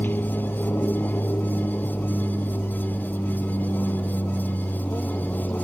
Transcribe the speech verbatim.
(no speech)